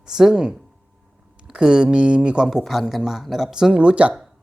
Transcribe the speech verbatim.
ซึ่งคือมีมีความผูกพันกันมานะครับซึ่งรู้จัก